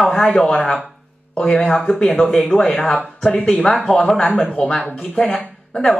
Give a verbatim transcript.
เอาห้ายอนะครับโอเคไหมครับคือเปลี่ยนตัวเองด้วยนะครับสถิติมากพอเท่านั้นเหมือนผมอ่ะผมคิดแค่นี้ตั้งแต่